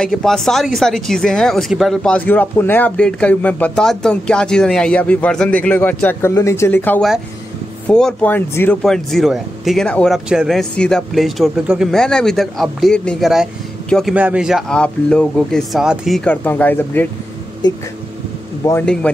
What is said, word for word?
के पास सारी की सारी चीज़ें हैं उसकी बैटल पास की। और आपको नया अपडेट का भी मैं बता देता हूँ क्या चीज़ें नहीं आई है। अभी वर्जन देख लो एक बार, चेक कर लो, नीचे लिखा हुआ है four point zero point zero है, ठीक है ना। और अब चल रहे हैं सीधा प्ले स्टोर पे, क्योंकि मैंने अभी तक अपडेट नहीं करा है, क्योंकि मैं हमेशा आप लोगों के साथ ही करता हूँ गाइस अपडेट। एक बॉन्डिंग बनी